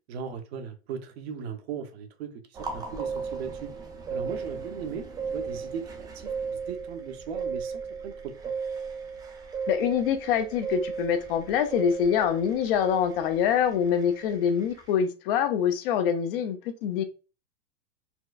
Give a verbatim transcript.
Genre, tu vois, la poterie ou l'impro, enfin des trucs qui sortent un peu des sentiers battus. Alors moi, j'aurais bien aimé, tu vois, des idées créatives pour se détendre le soir, mais sans que ça prenne trop de temps. Bah, une idée créative que tu peux mettre en place, c'est d'essayer un mini jardin intérieur ou même écrire des micro-histoires ou aussi organiser une petite